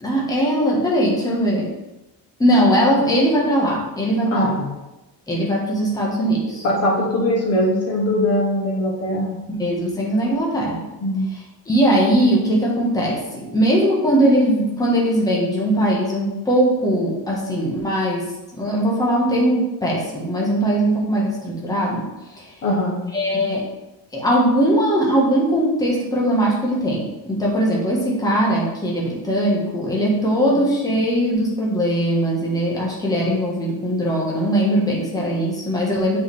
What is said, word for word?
Ah, ela, peraí, deixa eu ver. Não, ela, ele vai pra lá. Ele vai pra Ah, lá. Ele vai para os Estados Unidos. passar por tudo isso mesmo sendo da, da Inglaterra. Mesmo sendo na Inglaterra. Hum. E aí, o que que acontece? Mesmo quando, ele, quando eles vêm de um país um pouco, assim, mais... Eu vou falar um termo péssimo, mas um país um pouco mais estruturado, Aham. alguma, algum contexto problemático ele tem. Então, por exemplo, esse cara, que ele é britânico, ele é todo cheio dos problemas, ele, acho que ele era envolvido com droga, não lembro bem se era isso, mas eu lembro